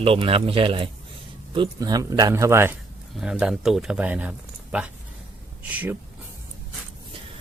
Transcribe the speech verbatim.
ลมนะครับไม่ใช่อะไรปุ๊บนะครับดันเข้าไปนะครับดันตูดเข้าไปนะครับไปชุบ